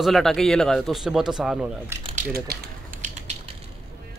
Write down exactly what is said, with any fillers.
हटा के ये लगा दे तो उससे बहुत आसान हो रहा है। ये देखो